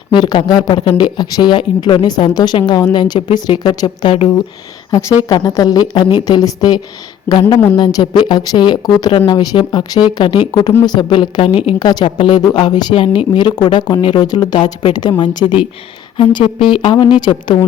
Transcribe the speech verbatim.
మీరు కంగారు పడకండి, అక్షయ ఇంట్లోనే సంతోషంగా ఉందని చెప్పి శ్రీకర్ చెప్తాడు. అక్షయ్ కన్నతల్లి అని తెలిస్తే గండం ఉందని చెప్పి అక్షయ్ కూతురన్న విషయం అక్షయ్ కానీ కుటుంబ సభ్యులకు కానీ ఇంకా చెప్పలేదు. ఆ విషయాన్ని మీరు కూడా కొన్ని రోజులు దాచిపెడితే మంచిది అని చెప్పి అవన్నీ చెప్తూ